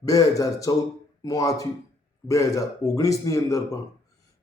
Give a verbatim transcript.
બે હજાર ચૌદમાં આ થયું, બે હજાર ઓગણીસની અંદર પણ